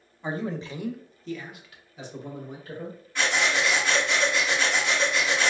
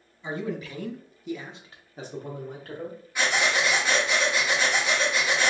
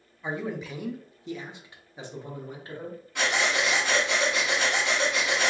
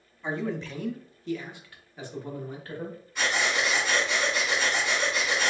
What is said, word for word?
Are you in pain? He asked as the woman went to her.